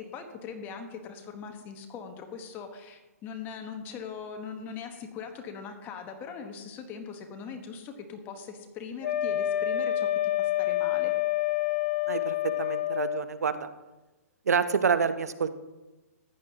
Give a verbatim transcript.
e poi potrebbe anche trasformarsi in scontro. Questo non, non, ce lo, non, non è assicurato che non accada, però nello stesso tempo secondo me è giusto che tu possa esprimerti ed esprimere ciò che ti fa stare male. Hai perfettamente ragione. Guarda, grazie per avermi ascoltato.